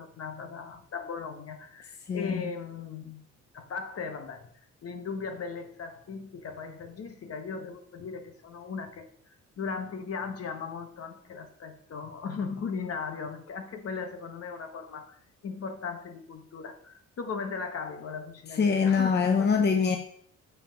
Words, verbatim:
nata da, da Bologna. Sì. E, a parte, vabbè, l'indubbia bellezza artistica, paesaggistica, io devo dire che sono una che durante i viaggi ama molto anche l'aspetto culinario, perché anche quella secondo me è una forma importante di cultura. Tu come te la cavi con la cucina Sì, no, è italiana? uno dei miei